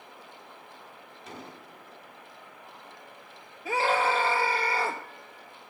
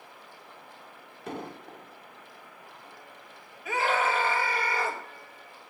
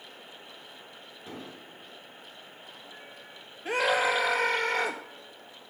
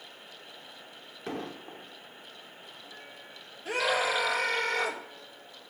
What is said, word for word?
(no speech)